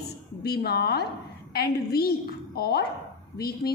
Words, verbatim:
बीमार, and weak, or weak means